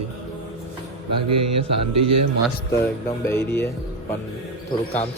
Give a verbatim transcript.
બાકી અહીંયા શાંતિ છે, મસ્ત એકદમ બેહી રહીએ, પણ થોડું કામ